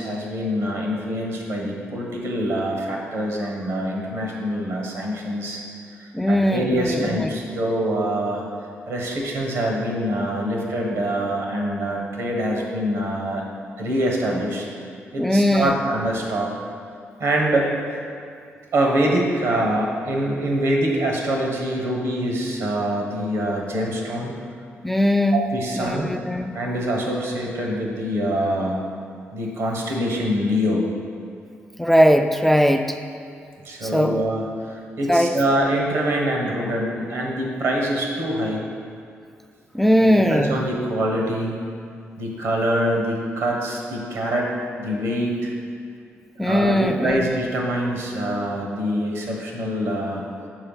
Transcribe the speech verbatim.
has been uh, influenced by the political uh, factors and uh, international uh, sanctions at various Mm, times, though uh, restrictions have been uh, lifted uh, and uh, trade has been uh, re-established. It's not mm, under stop. And uh, Vedic uh, in in Vedic astrology, Ruby is uh, the uh, gemstone of mm, the sun mm, and is associated with the uh, the constellation Leo. right, right. So So, uh, so it's I, uh, intertwined and rooted, and the price is too high. It depends on mm, the quality, the color, the cuts, the carat, the weight. Uh, the price mm, determines uh, the exceptional. Uh,